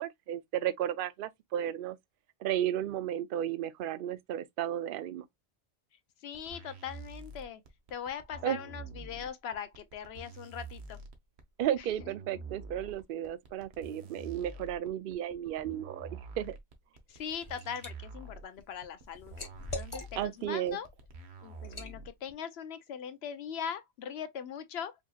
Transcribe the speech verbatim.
este, recordarlas y podernos reír un momento y mejorar nuestro estado de ánimo. Sí, totalmente. Te voy a pasar unos videos para que te rías un ratito. Ok, perfecto. Espero los videos para reírme y mejorar mi día y mi ánimo hoy. Sí, total, porque es importante para la salud. Entonces te los Así mando. Es. Y pues bueno, que tengas un excelente día, ríete mucho